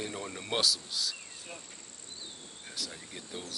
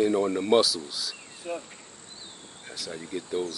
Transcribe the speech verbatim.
And on the muscles. That's how you get those